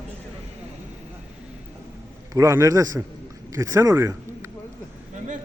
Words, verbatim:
Burak neredesin? Geçsen oraya. Mehmet.